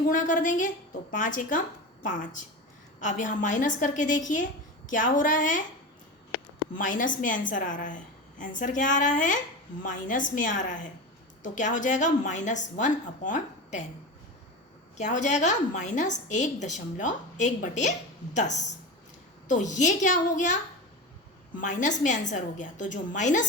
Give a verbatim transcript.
गुणा कर देंगे तो पाँच एकम पाँच। अब यहाँ माइनस करके देखिए क्या हो रहा है, माइनस में आंसर आ रहा है। आंसर क्या आ रहा है, माइनस में आ रहा है। तो क्या हो जाएगा, माइनस वन अपॉन टेन। क्या हो जाएगा, माइनस एक दशमलव एक बटे दस। तो ये क्या हो गया, माइनस में आंसर हो गया। तो जो माइनस